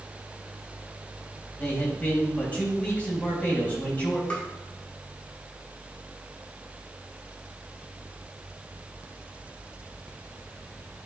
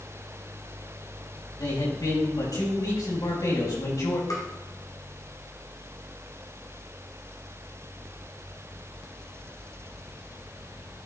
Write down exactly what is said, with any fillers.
They had been but two weeks in Barbados when George...